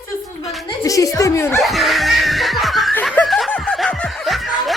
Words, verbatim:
istiyorsunuz bana? Ne? Bir şey istemiyorum.